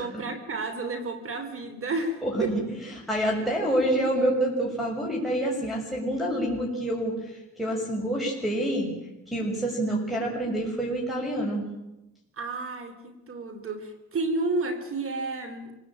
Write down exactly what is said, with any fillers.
Levou pra casa, levou pra vida. Foi. Aí até hoje é o meu cantor favorito. Aí assim, a segunda língua que eu, que eu assim, gostei, que eu disse assim, não, quero aprender, foi o italiano. Ai, que tudo. Tem uma que é